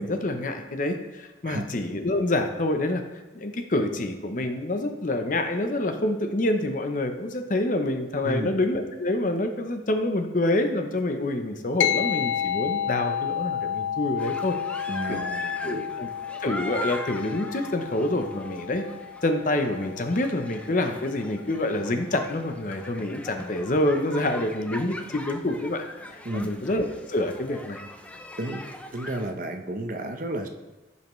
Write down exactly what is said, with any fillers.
rất là ngại cái đấy, mà chỉ đơn giản thôi, đấy là những cái cử chỉ của mình nó rất là ngại, nó rất là không tự nhiên thì mọi người cũng sẽ thấy là mình thằng này nó Ừm. đứng ở trên đấy mà nó cứ r trông nó buồn cười ấy, làm cho mình, ôi, mình xấu hổ lắm, mình chỉ muốn đào cái lỗ nào để mình chui vào đấy thôi. Kiểu, thử, Ừm. ừm, thử, gọi là, thử đứng trước sân khấu rồi mà mình đấy, chân tay của mình chẳng biết là mình cứ làm cái gì, mình cứ, gọi là, dính chặt nó vào người thôi, mình cũng chẳng thể giơ nó ra để mình đứng như chim cánh cụt ấy bạn. Và Ừm. mình rất là sửa cái việc này. Tính tính ra là bạn cũng đã rất là